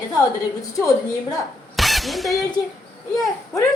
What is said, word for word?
സഹോദരിയെ കുറിച്ച് ചോദ്യം ചെയ്യുമ്പോഴാ നീ എന്താ ചോദിച്ചേ? ഏ